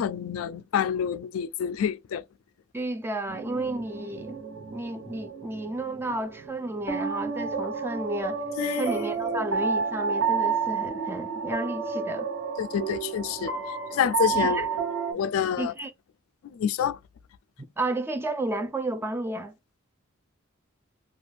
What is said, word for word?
很能搬轮椅之类的。对的，因为你你你你弄到车里面，然后再从车里面车里面弄到轮椅上面，真的是很很要力气的。对对对，确实，就像之前我的，你可以，你说啊、呃，你可以叫你男朋友帮你呀、